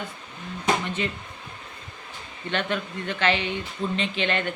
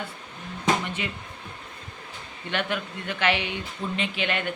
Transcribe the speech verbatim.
म्हणजे तिला तर तिचं काही पुण्य केलं आहे